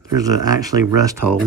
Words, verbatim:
There's a actually rest hole.